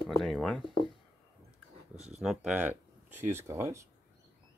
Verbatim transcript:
But anyway, this is not bad. Cheers, guys.